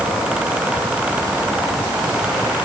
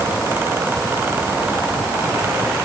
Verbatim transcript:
(no speech)